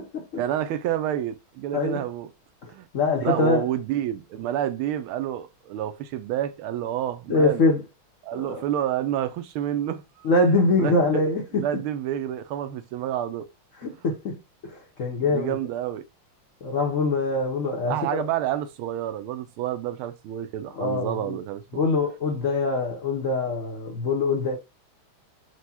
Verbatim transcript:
يعني انا كده كده ميت، كده كده ايوه. هموت. لا لا، الحته دي والديب اما لقى الديب قال له لو في شباك، قال له اه ماله. اقفل. قال له اقفله لانه هيخش منه. لا الدب بيجري عليه. لا الديب بيجري، خبط في الشباك على طول. كان دي جامد. جامده قوي. راح بقول له يا بقول له يا احلى حاجه بقى العيال الصغيره، الواد الصغير ده مش عارف اسمه ايه كده، حنظله اه، ولا مش عارف اسمه بقول له ايه. قول ده يا قول ده، بقول له قول ده.